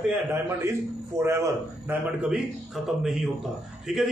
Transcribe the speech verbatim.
Diamond is forever, diamond कभी खत्म नहीं होता। ठीक है।